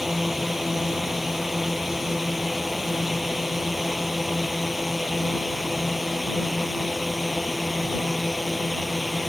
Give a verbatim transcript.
(no speech)